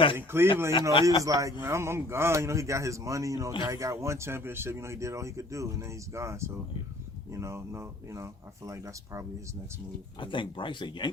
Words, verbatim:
in Cleveland, you know, he was like, man, I'm, I'm gone. You know, he got his money. You know, guy got one championship. You know, he did all he could do, and then he's gone. So, you know, no, you know, I feel like that's probably his next move. Really. I think Bryce a Yankee.